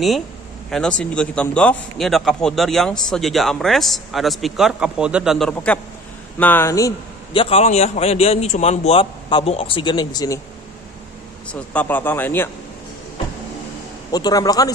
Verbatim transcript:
Ini handle sini juga hitam doff. Ini ada cup holder yang sejajar armrest, ada speaker, cup holder, dan door cap. Nah, ini dia kalang ya, makanya dia ini cuman buat tabung oksigen nih di sini. Serta peralatan lainnya. Untuk rem belakang